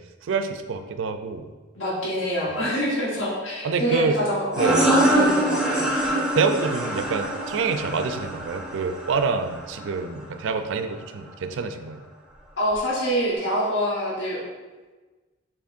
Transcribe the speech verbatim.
후회할 수 있을 것 같기도 하고. 맞긴 해요. 그래서 아, 근데 그게 그 가장 네. 대학원들은 약간 성향이 잘 맞으시는 건가요? 그 과랑 지금 대학원 다니는 것도 좀 괜찮으신 가요? 어, 사실 대학원을